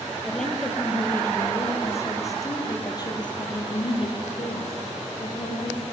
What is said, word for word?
The length of my holiday in Rome is so distinct, it actually started immediately after the holiday.